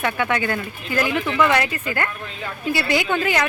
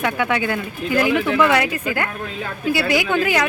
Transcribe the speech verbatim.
ಸಕ್ಕತ್ತಾಗಿದೆ ನೋಡಿ. ಇದರಲ್ಲಿ ಇನ್ನೂ ತುಂಬ ವೆರೈಟೀಸ್ ಇದೆ. ನಿಮಗೆ ಬೇಕು ಅಂದರೆ ಯಾವ